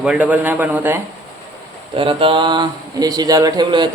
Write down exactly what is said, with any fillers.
Double double नाही बनवत आहे. तर आता हे शिजायला ठेवलं आहे.